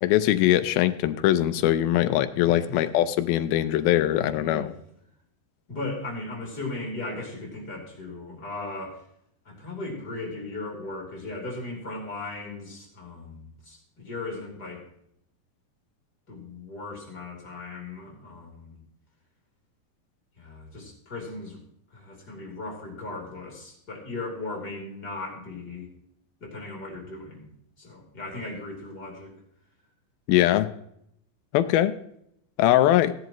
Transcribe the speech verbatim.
I guess you could get shanked in prison, so you might like your life might also be in danger there. I don't know. But I mean, I'm assuming, yeah, I guess you could think that too. Uh, I probably agree with you. You're at work, because yeah, it doesn't mean front lines. Um, s- here isn't like the worst amount of time. Um, yeah, just prisons. That's gonna be rough regardless. But year at war may not be, depending on what you're doing. So yeah, I think I agree through logic. Yeah. Okay. All right.